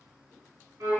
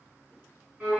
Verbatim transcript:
(no speech)